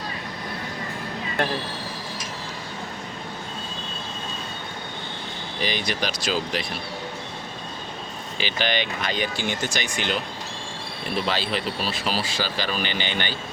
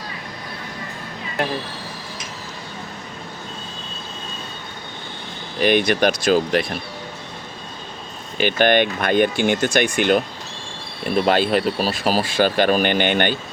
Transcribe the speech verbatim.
এই যে তার চোখ দেখেন। এটা এক ভাই আর কি নিতে চাইছিল, কিন্তু ভাই হয়তো কোনো সমস্যার কারণে নেয় নাই।